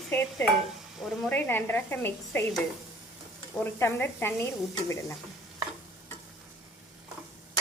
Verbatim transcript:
சேர்த்து ஒரு முறை நன்றாக மிக்ஸ் செய்து ஒரு டம்ளர் தண்ணீர் ஊற்றிவிடலாம்.